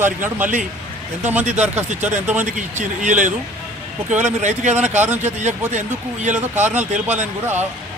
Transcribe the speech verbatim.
తారీఖు నాడు మళ్ళీ ఎంతమంది దరఖాస్తు ఇచ్చారు, ఎంతమందికి ఇచ్చి ఇవ్వలేదు, ఒకవేళ మీరు రైతుకి ఏదైనా కారణం చేత ఇవ్వకపోతే ఎందుకు ఇవ్వలేదో కారణాలు తెలపాలని కూడా